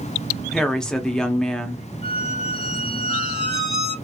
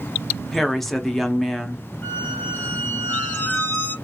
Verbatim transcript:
Harry, said the young man.